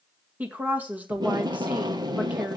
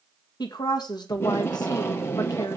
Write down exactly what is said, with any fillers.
He crosses the wide sea, but cares